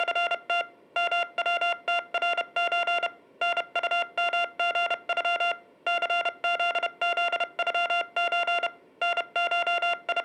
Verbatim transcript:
(no speech)